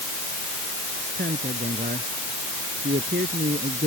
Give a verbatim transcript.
Thanks again, guys. He appeared to me a good